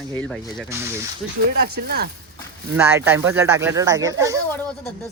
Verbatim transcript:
घेईल भाई ह्याच्याकडनं घेईल. तू स्टोरी टाकशील ना? नाही, टाइमपासला टाकला तर टाकेल.